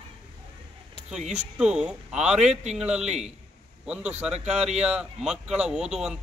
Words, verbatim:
so ಇಷ್ಟು ಆರೇ ತಿಂಗಳಲ್ಲಿ ಒಂದು ಸರ್ಕಾರಿಯ ಮಕ್ಕಳ ಓದುವಂಥ